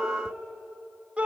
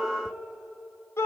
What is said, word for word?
(no speech)